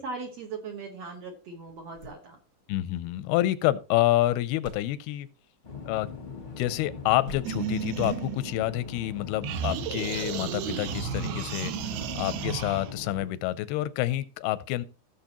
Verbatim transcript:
सारी चीज़ों पे मैं ध्यान रखती हूँ बहुत ज़्यादा। हुँ, हुँ, हुँ। और ये कब और ये बताइए कि अ, जैसे आप जब छोटी थी तो आपको कुछ याद है कि मतलब आपके माता-पिता किस तरीके से आपके साथ समय बिताते थे और कहीं आपके अन